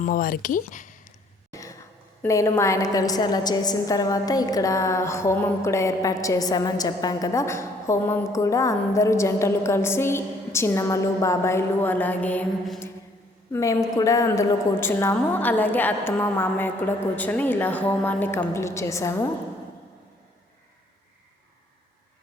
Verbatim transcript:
అమ్మవారికి. నేను మా ఆయన కలిసి అలా చేసిన తర్వాత ఇక్కడ హోమం కూడా ఏర్పాటు చేశామని చెప్పాం కదా. హోమం కూడా అందరూ జంటలు కలిసి చిన్నమ్మలు, బాబాయిలు, అలాగే మేము కూడా అందులో కూర్చున్నాము. అలాగే అత్తమ్మ, మామయ్య కూడా కూర్చొని ఇలా హోమాన్ని కంప్లీట్ చేశాము.